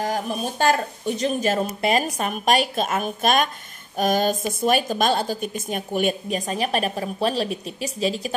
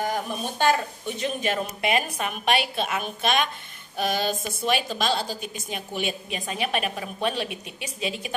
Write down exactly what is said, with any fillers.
memutar ujung jarum pen sampai ke angka e, sesuai tebal atau tipisnya kulit. Biasanya pada perempuan lebih tipis, jadi kita